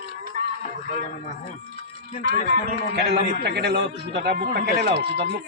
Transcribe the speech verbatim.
কেটে লাও মুখটা কেটে লাও সুতাটা মুখটা কেটে লাও সুতার মুখ